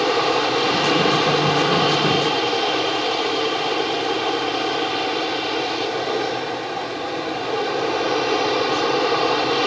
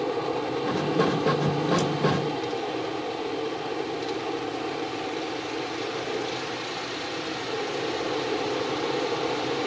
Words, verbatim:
(no speech)